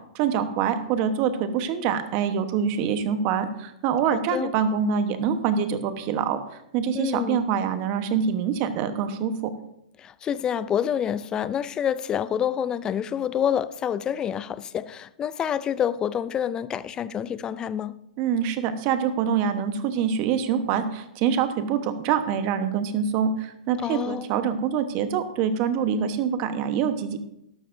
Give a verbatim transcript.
转脚踝或者做腿部伸展，哎，有助于血液循环。那偶尔站着好的，办公呢，也能缓解久坐疲劳。那这些小变嗯，化呀，能让身体明显的更舒服。最近啊脖子有点酸，那试着起来活动后呢，感觉舒服多了，下午精神也好些。那夏至的活动真的能改善整体状态吗？嗯，是的，下肢活动呀，能促进血液循环，减少腿部肿胀，哎，让人更轻松。那配合哦，调整工作节奏，对专注力和幸福感呀也有积极